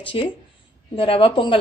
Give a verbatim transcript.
இந்த ரவா பொங்கல்